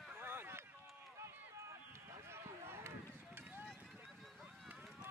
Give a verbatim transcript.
Come on.